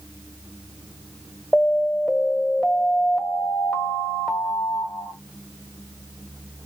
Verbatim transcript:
(no speech)